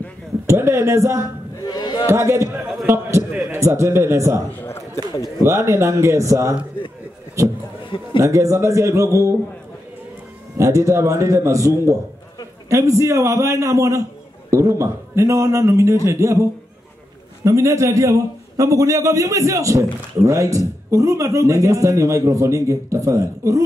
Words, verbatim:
Twende eneza. Kage za twende eneza. Bani nangesa. Nangesa ndazi aikoku. Natita bandite mazungwa. M C wabana mona. Uruma. Ninaona nominated hapo. Nominated hapo. Namukunia kwa vyemwe sio? Right. Uruma tu. Nangesta ni microphone inge tafadhali.